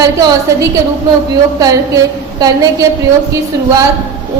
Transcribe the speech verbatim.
करके औषधि के रूप में उपयोग करके करने के प्रयोग की शुरुआत